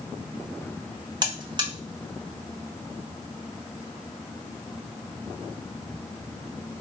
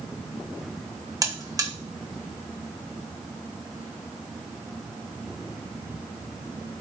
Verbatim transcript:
(no speech)